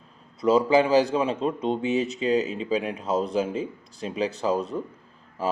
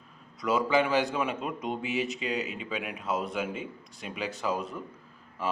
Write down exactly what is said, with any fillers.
Floor plan వైజ్గా మనకు two BHK independent house అండి, సింప్లెక్స్ హౌస్.